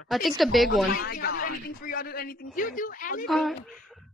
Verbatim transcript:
I think the big one. I'll do anything for you. I'll do anything for you. You do anything. Uh,